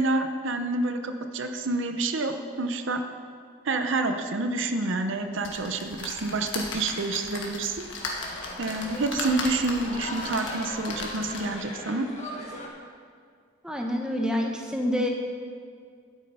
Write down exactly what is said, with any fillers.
kendini böyle kapatacaksın diye bir şey yok. Sonuçta her, her opsiyonu düşün yani. Evden çalışabilirsin, başka bir iş değiştirebilirsin. Ee, hepsini düşün, düşün, tart nasıl olacak, nasıl gelecek sana. Aynen öyle. Yani ikisinde